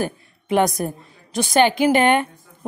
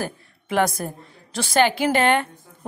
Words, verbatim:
plus जो second है